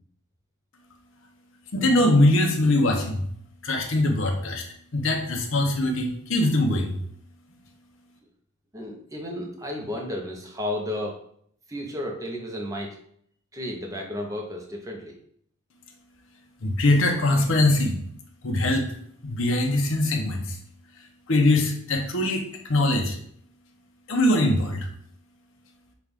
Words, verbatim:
They know millions will be watching, trusting the broadcast. That responsibility keeps them going. And even I wonder means how the future of television might treat the background workers differently. Greater transparency could help behind the scenes segments, credits that truly acknowledge everyone involved.